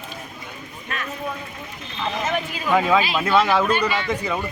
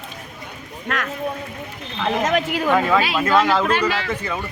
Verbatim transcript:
நான் அதான் வச்சுக்கிது.